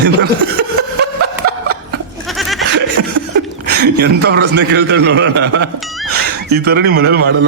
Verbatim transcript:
ಎಂತ ಪ್ರಶ್ನೆ ಕೇಳ್ತಾಳೆ ನೋಡೋಣ. ಈ ತರ ನಿಮ್ಮ ಮನೇಲಿ ಮಾಡಲ್ಲ.